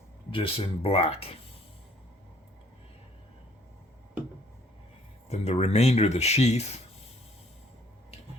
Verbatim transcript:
just in black. Then the remainder of the sheath